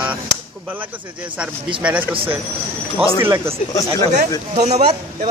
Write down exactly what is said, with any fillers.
খুব ভালো লাগতেছে যে স্যার বিশ ম্যানেজ করছে, অস্থির লাগতেছে। ধন্যবাদ।